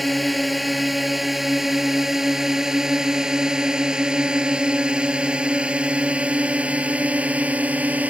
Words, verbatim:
(no speech)